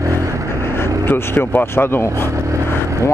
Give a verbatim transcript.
Todos tenham passado um, um